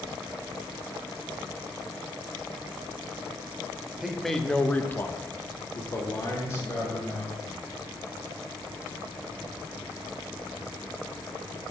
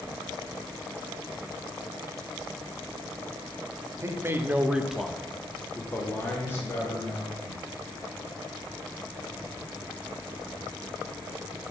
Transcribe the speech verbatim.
He made no reply. With the lines about her mouth.